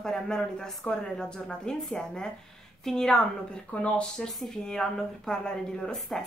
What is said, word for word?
fare a meno di trascorrere la giornata insieme, finiranno per conoscersi, finiranno per parlare di loro stessi